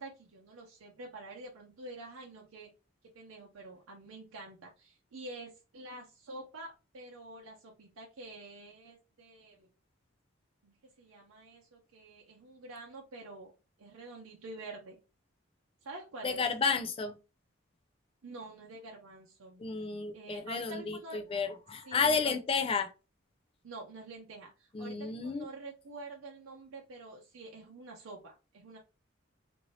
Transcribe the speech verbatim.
que yo no lo sé preparar y de pronto tú dirás, ay, no, qué, qué pendejo, pero a mí me encanta. Y es la sopa, pero la sopita que es de, ¿cómo es que se llama eso? Que es un grano, pero es redondito y verde. ¿Sabes cuál De es? garbanzo. No, no es de garbanzo. Mm, Eh, es ahorita mismo redondito y no, verde. Ah, de sí, ahor- lenteja. no, no es lenteja. Ahorita mismo Mm, no recuerdo el nombre, pero sí, es una sopa, es una